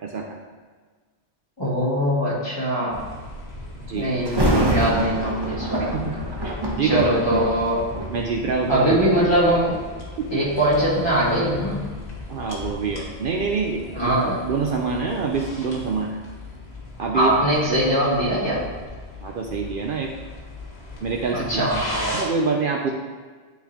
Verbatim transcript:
ऐसा है। ओह! अच्छा। जी। नहीं, ध्यान देना हूँ इसमें। जीत गया चलो तो तो मैं जीत रहा हूँ अभी भी तो मतलब एक पॉइंट से तो मैं आगे ही हूँ। हाँ वो भी है। नहीं नहीं नहीं हाँ। दोनों समान है अभी दोनों समान है अभी। आपने एक सही जवाब दिया क्या? हाँ तो सही दिया ना एक मेरे ख्याल से। अच्छा। तो कोई बात नहीं आप